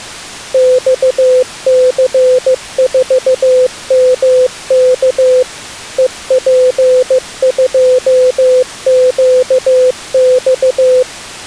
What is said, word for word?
(no speech)